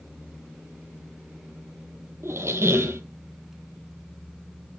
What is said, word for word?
(no speech)